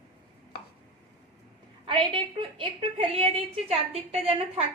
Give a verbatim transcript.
আর এটা একটু একটু ফেলিয়ে দিচ্ছি চারদিকটা যেন থাকে।